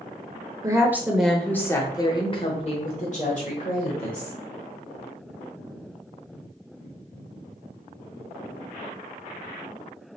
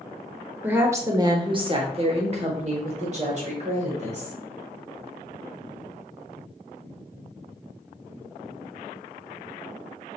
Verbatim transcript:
Perhaps the man who sat there in company with the judge regretted this.